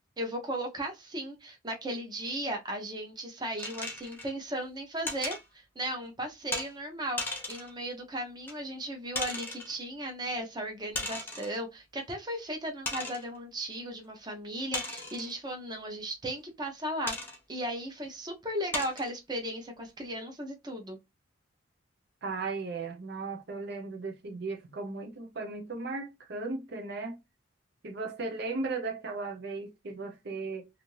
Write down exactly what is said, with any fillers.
Eu vou colocar sim. Naquele dia a gente saiu assim pensando em fazer, né, um passeio normal. E no meio do caminho a gente viu ali que tinha, né, essa organização, que até foi feita num casarão antigo de uma família, e a gente falou, não, a gente tem que passar lá. E aí foi super legal aquela experiência com as crianças e tudo. Ai, é. Nossa, eu lembro desse dia, ficou muito, foi muito marcante, né? Se você lembra daquela vez que você